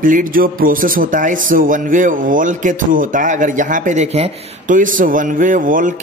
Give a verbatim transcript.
Split जो process होता है इस वन वे वॉल के थ्रू होता है। अगर यहाँ पे देखें तो इस वन वे वॉल